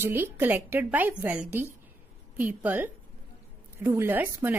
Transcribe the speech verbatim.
Usually collected by wealthy people, rulers, monarchs.